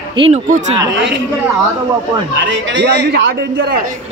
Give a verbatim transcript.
ही नकोच आहे. अरे इकडे हा डेंजर आहे.